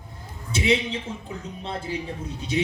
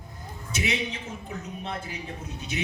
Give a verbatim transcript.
Jireenyi qulqullummaa jireenya buriiti.